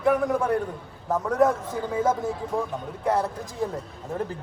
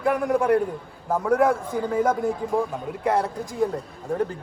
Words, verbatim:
നിങ്ങൾ പറയരുത്. നമ്മളൊരു സിനിമയിൽ അഭിനയിക്കുമ്പോൾ നമ്മളൊരു ക്യാരക്ടർ ചെയ്യല്ലേ, അതുപോലെ ബിഗ്